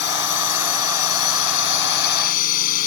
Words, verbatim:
(no speech)